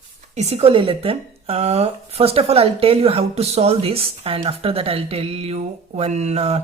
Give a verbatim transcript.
इसी को ले लेते हैं. Uh, first of all, I'll tell you how to solve this, and after that I'll tell you one uh,